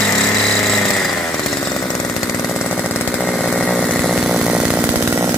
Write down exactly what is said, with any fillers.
(no speech)